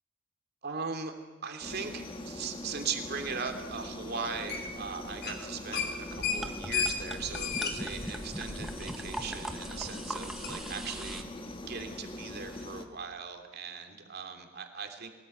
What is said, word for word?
Um, I think s since you bring it up, uh, Hawaii, uh, I got to spend a couple years there, so it was a extended vacation in a sense of, like, actually getting to be there for a while, and, um, I I think